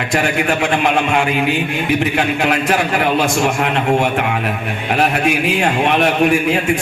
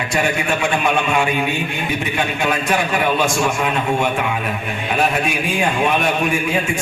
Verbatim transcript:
Acara kita pada malam hari ini diberikan kelancaran oleh Allah Subhanahu wa taala. Ala hadiniyah wa ala kulli niyatin